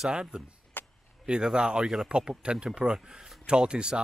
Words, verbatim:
inside them. Either that or you get a pop-up tent and put a toilet inside.